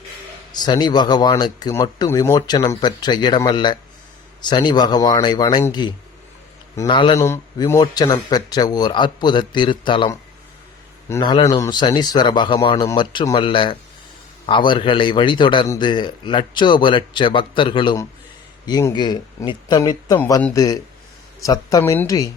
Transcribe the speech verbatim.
சனி பகவானுக்கு மட்டும் விமோச்சனம் பெற்ற இடமல்ல. சனி பகவானை வணங்கி நலனும் விமோச்சனம் பெற்ற ஓர் அற்புத திருத்தலம். நலனும் சனீஸ்வர பகவானும் மட்டுமல்ல, அவர்களை வழிதொடர்ந்து லட்சோப லட்ச பக்தர்களும் இங்கு நித்தம் நித்தம் வந்து சத்தமின்றி